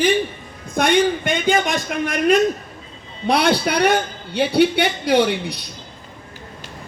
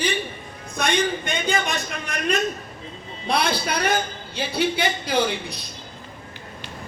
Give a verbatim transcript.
Sayın belediye başkanlarının maaşları yetip yetmiyor imiş.